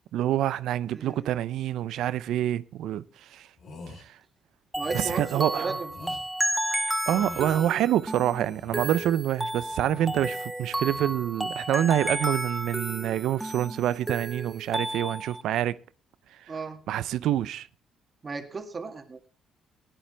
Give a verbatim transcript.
اللي هو احنا هنجيب لكم تنانين ومش عارف ايه و... وهيدفع بس كان اقصى هو مقدراتهم. اه هو حلو بصراحه، يعني انا ما اقدرش اقول انه وحش، بس عارف انت مش في... مش في ليفل. احنا قلنا هيبقى اجمل من من جيم اوف ثرونز بقى، في تنانين ومش عارف ايه وهنشوف معارك. اه، ما حسيتوش. ما هي القصه بقى.